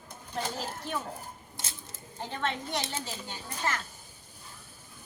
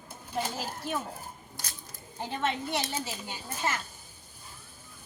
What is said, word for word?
വെള്ളരിക്കും അതിൻ്റെ വള്ളിയെല്ലാം തരും ഞാൻ കേട്ടാ.